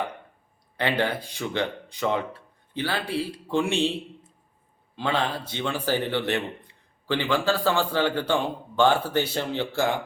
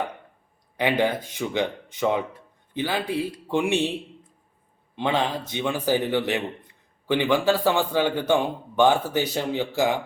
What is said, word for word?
And sugar, salt ఇలాంటి కొన్ని మన జీవన శైలిలో లేవు. కొన్ని వందల సంవత్సరాల క్రితం భారతదేశం యొక్క